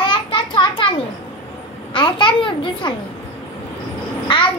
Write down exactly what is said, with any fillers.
একটা ছট আনি, আর একটা নুডলস আনি।